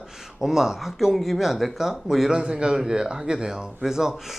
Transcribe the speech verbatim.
엄마 학교 옮기면 안 될까? 뭐 이런 생각을 이제 하게 돼요. 그래서